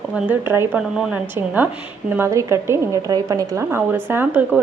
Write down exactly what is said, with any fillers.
வந்து ட்ரை பண்ணணும்னு நினச்சிங்கன்னா இந்த மாதிரி கட்டி நீங்கள் ட்ரை பண்ணிக்கலாம். நான் ஒரு சாம்பிளுக்கு